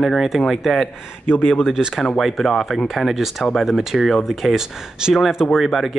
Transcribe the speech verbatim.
or anything like that, you'll be able to just kind of wipe it off. I can kind of just tell by the material of the case. So you don't have to worry about it getting